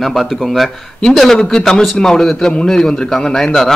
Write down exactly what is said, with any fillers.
பாத்துக்கோங்க. இந்த அளவுக்கு தமிழ் சினிமா உலகத்துல முன்னேறி வந்திருக்காங்க நயன்தாரா.